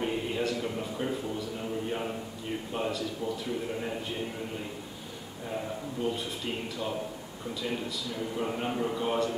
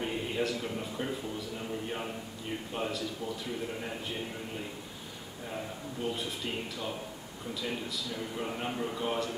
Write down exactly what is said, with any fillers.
He hasn't got enough credit for is the number of young new players he's brought through that are now genuinely uh, World fifteen type contenders. You know, we've got a number of guys